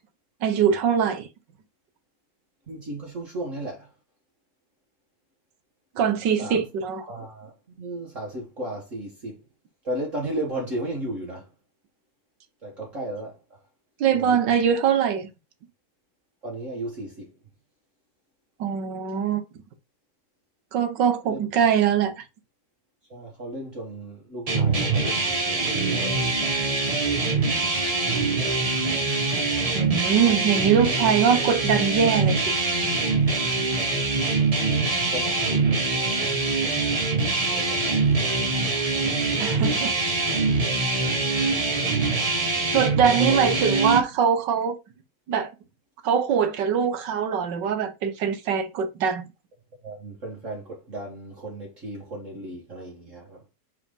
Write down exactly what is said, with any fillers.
อายุเท่าไหร่จริงๆก็ช่วงๆนี้แหละก่อนสี่สิบเนาะอืมสามสิบกว่าสี่สิบแต่ตอนที่เลบอนเจมส์ก็ยังอยู่อยู่นะแต่ก็ใกล้แล้วล่ะเลบอนอายุเท่าไหร่ตอนนี้อายุสี่สิบอ๋อก็ก็คงใกล้แล้วแหละใช่เขาเล่นจนลูกชายอืมอย่างนี้ลูกชายก็กดดันแย่เลยสิกดดันนี่หมายถึงว่าเขาเขาแบบเขาโหดกับลูกเขาหรอหรือว่าแบบเป็นแฟนๆกดดันเป็นแฟนกดดันคนในทีมคนในลีกอะไรอย่างเงี้ยครับ